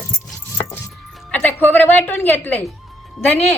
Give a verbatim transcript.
आता खोबरं वाटून घेतलंय, धने